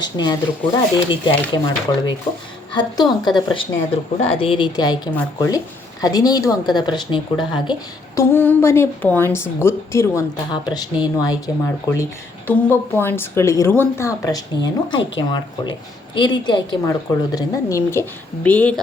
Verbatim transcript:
ಪ್ರಶ್ನೆ ಆದರೂ ಕೂಡ ಅದೇ ರೀತಿ ಆಯ್ಕೆ ಮಾಡಿಕೊಳ್ಬೇಕು. ಹತ್ತು ಅಂಕದ ಪ್ರಶ್ನೆ ಆದರೂ ಕೂಡ ಅದೇ ರೀತಿ ಆಯ್ಕೆ ಮಾಡಿಕೊಳ್ಳಿ. ಹದಿನೈದು ಅಂಕದ ಪ್ರಶ್ನೆ ಕೂಡ ಹಾಗೆ ತುಂಬಾ ಪಾಯಿಂಟ್ಸ್ ಗೊತ್ತಿರುವಂತಹ ಪ್ರಶ್ನೆಯನ್ನು ಆಯ್ಕೆ ಮಾಡಿಕೊಳ್ಳಿ. ತುಂಬ ಪಾಯಿಂಟ್ಸ್ಗಳು ಇರುವಂತಹ ಪ್ರಶ್ನೆಯನ್ನು ಆಯ್ಕೆ ಮಾಡಿಕೊಳ್ಳಿ. ಈ ರೀತಿ ಆಯ್ಕೆ ಮಾಡಿಕೊಳ್ಳೋದ್ರಿಂದ ನಿಮಗೆ ಬೇಗ